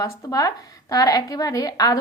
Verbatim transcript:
বাস্তব আর তার একেবারে আদর্শ